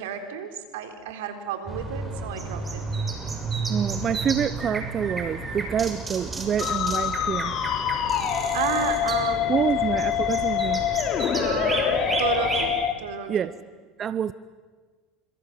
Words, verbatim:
Characters, I, I had a problem with it, so I dropped it. Oh, my favorite character was the guy with the red and white hair. Ah, um... What was my... I forgot his name. Uh, Todoroki. Yes, that was...